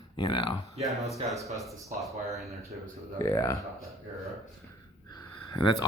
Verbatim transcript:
you know. Yeah, no, it's got asbestos cloth wire in there too, so that yeah. Stop that era. And that's